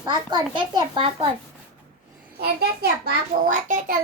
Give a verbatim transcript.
ปลั๊กก่อนจะเสียบปลั๊กก่อนแอนจะเสียบปลั๊กเพราะว่าจะ